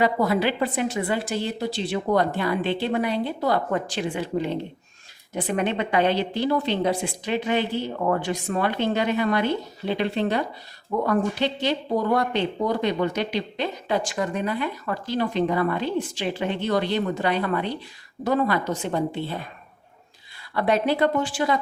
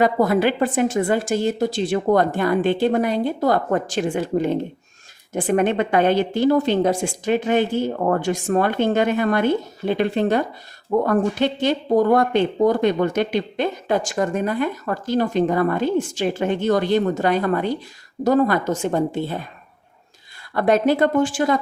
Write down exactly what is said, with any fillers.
आपको hundred percent result चाहिए तो चीज़ों को ध्यान दे के बनाएंगे तो आपको अच्छे रिजल्ट मिलेंगे। जैसे मैंने बताया ये तीनों फिंगर्स स्ट्रेट रहेगी और जो स्मॉल फिंगर है हमारी लिटिल फिंगर वो अंगूठे के पोरवा पे, पोर पे बोलते हैं, टिप पे टच कर देना है और तीनों फिंगर हमारी स्ट्रेट रहेगी और ये मुद्राएं हमारी दोनों हाथों से बनती है। अब बैठने का पोस्चर आप